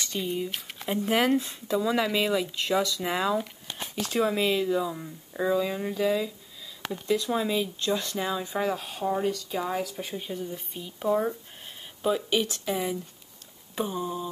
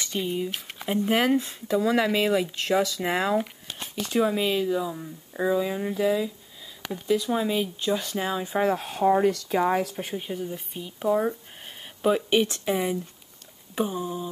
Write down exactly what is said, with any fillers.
Steve. And then the one I made like just now. These two I made um earlier in the day. But this one I made just now. It's probably the hardest guy, especially because of the feet part. But it's an bomb.